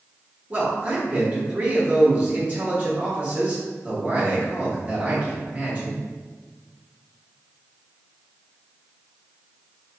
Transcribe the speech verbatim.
Well, I've been to three of those intelligent offices, though why they call them that I can't imagine.